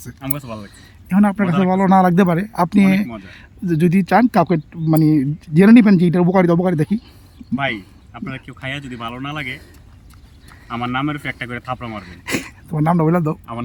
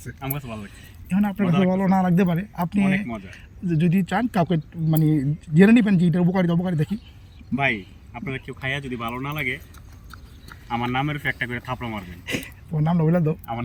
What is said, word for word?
আমার কাছে ভালো লাগছে। এখন আপনার কাছে ভালো না লাগতে পারে, আপনি যদি চান কাউকে মানে জেনে নেবেন যে এটার উপকারিতা উপকারী দেখি। ভাই আপনারা কেউ খাইয়া যদি ভালো না লাগে আমার নামের উপর একটা করে থাপড়া মারবেন। তোমার নামটা বলে দাও।